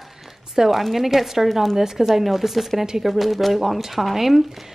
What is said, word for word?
So I'm going to get started on this because I know this is going to take a really, really long time.